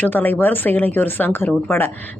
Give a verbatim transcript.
தலைவர் செயலையூர் சங்கர் உட்பட